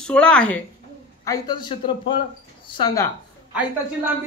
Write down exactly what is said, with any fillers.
सोळा आहे. आयताचं क्षेत्रफळ सांगा. आयताची लांबी